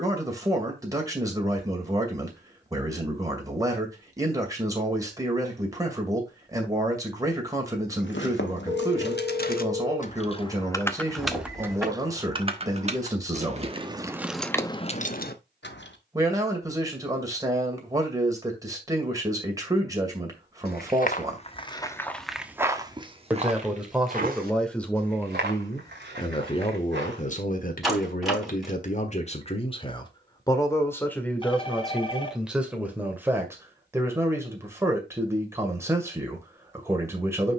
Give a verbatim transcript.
In regard to the former, deduction is the right mode of argument, whereas in regard to the latter, induction is always theoretically preferable and warrants a greater confidence in the truth of our conclusion because all empirical generalizations are more uncertain than the instances zone. We are now in a position to understand what it is that distinguishes a true judgment from a false one. For example, it is possible that life is one long dream, and that the outer world has only that degree of reality that the objects of dreams have. But although such a view does not seem inconsistent with known facts, there is no reason to prefer it to the common sense view, according to which other